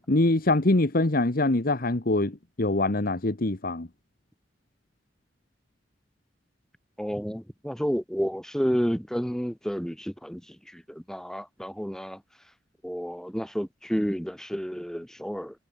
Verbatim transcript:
你想听你分享一下你在韩国有玩了哪些地方？哦，那时候我是跟着旅行团一起去的，那然后呢，我那时候去的是首尔，